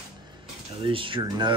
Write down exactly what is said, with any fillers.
At least your nose.